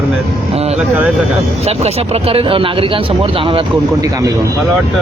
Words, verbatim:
साहेब कशा प्रकारे नागरिकांसमोर जाणार आहात कोणकोणती कामे घेऊन? मला वाटतं